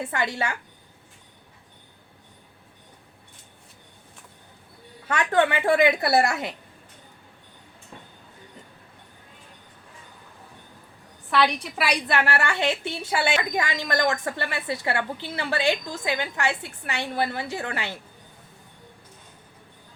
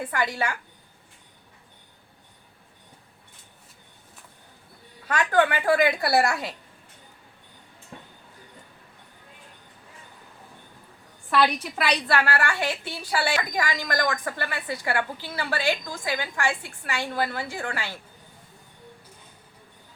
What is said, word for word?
साडीला. हा tomato red colour आहे. साडीची price जाणार आहे तीन शाला. घ्या आणि मला व्हॉट्सअपला मेसेज करा. Booking number eight to seven five six nine one one zero nine.